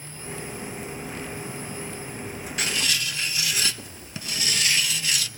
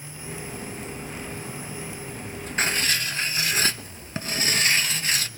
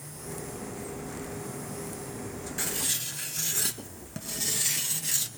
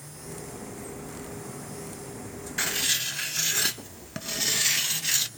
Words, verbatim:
(no speech)